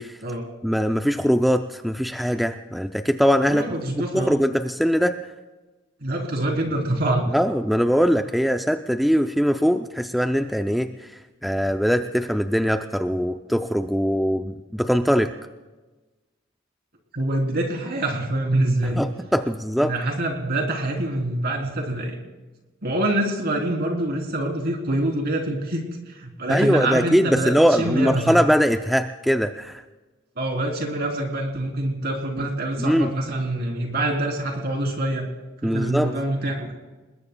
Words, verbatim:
اه. ما مفيش خروجات، مفيش حاجة. ما انت اكيد طبعا اه، اهلك كنت بتشوف بتخرج طبعا. وانت في السن ده. لا، كنت صغير جدا طبعا. اه، ما انا بقول لك هي ستة دي وفيما فوق بتحس بقى ان انت يعني ايه، آه بدأت تفهم الدنيا اكتر وبتخرج وبتنطلق. هو بداية الحياة حرفيا بالنسبة لي. يعني أنا بالظبط. حاسس إن أنا بدأت حياتي من بعد ستة ابتدائي. وهو الناس الصغيرين برضو لسه برضو في قيود وكده في البيت. ولكن ايوه لا، ده عارف أنت اكيد، بس اللي بدأت هو تشم المرحلة نفسك. بدأت ها كده. أه، بدأت تشم نفسك بقى. أنت ممكن تخرج بقى تقابل صاحبك امم مثلا، يعني بعد الدرس حتى تقعدوا شوية. فكان الموضوع بالظبط. متاح.